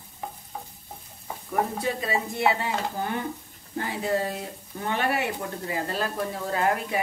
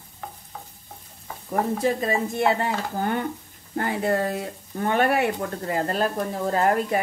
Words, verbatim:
கொஞ்சம் கிரஞ்சியாக தான் இருக்கும். நான் இந்த மிளகாயை போட்டுக்கிறேன். அதெல்லாம் கொஞ்சம் ஒரு ஆவிக்கு